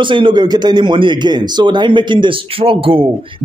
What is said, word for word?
So you no go get any money again. So now you're making the struggle.